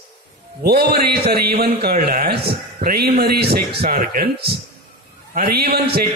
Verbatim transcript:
Ovaries are even called as primary sex organs, are even said